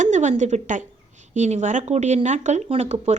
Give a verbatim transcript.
வந்து விட்டாய். இனி வரக்கூடிய நாட்கள் உனக்கு பொற்